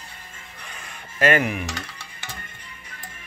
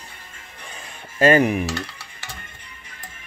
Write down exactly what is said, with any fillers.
N